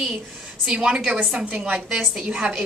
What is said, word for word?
So you want to go with something like this that you have a